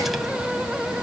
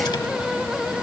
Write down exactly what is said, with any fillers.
(no speech)